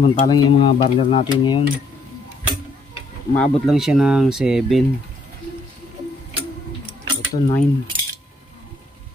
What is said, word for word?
Samantalang yung mga barler natin ngayon, maabot lang siya ng seven. Ito nine.